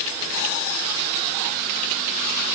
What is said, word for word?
(no speech)